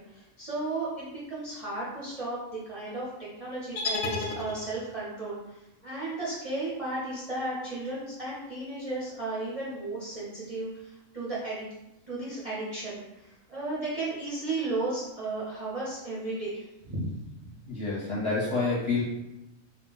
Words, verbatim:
So it becomes hard to stop the kind of technology that is uh, self control. And the scary part is that children and teenagers are even more sensitive to the addic- to this addiction. Uh, they can easily lose uh, hours every day. Yes, and that is why I feel